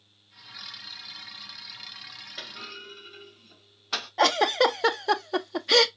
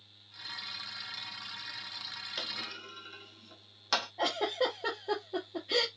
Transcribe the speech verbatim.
(no speech)